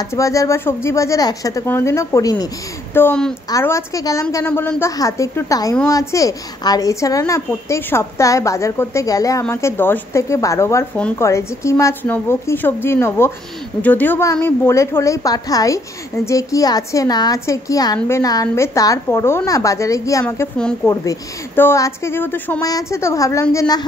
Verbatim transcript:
মাছ বাজার বা সবজি বাজার একসাথে কোনোদিনও করিনি। তো আরও আজকে গেলাম কেন বলুন তো, হাতে একটু টাইমও আছে। আর এছাড়া না প্রত্যেক সপ্তাহে বাজার করতে গেলে আমাকে দশ থেকে বারো বার ফোন করে যে কী মাছ নেবো, কী সবজি নেবো। যদিও বা আমি বলে ঠলেই পাঠাই যে কি আছে না আছে, কি আনবে না আনবে, তারপরেও না বাজারে গিয়ে আমাকে ফোন করবে। তো আজকে যেহেতু সময় আছে তো ভাবলাম যে না